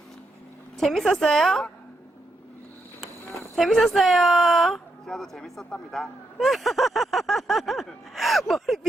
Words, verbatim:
재밌었어요? 재밌었어요? 시아도 재밌었답니다. 머리